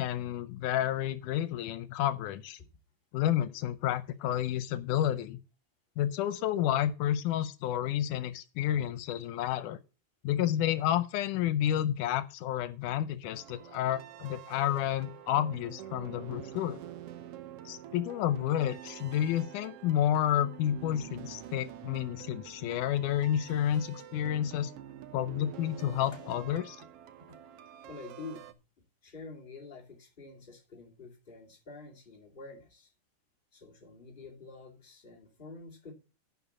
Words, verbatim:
can vary greatly in coverage, limits, and practical usability. That's also why personal stories and experiences matter, because they often reveal gaps or advantages that are that aren't obvious from the brochure. Speaking of which, do you think more people should stay, I mean, should share their insurance experiences publicly to help others? Well, I do. Sharing real life experiences could improve transparency and awareness. Social media blogs and forums could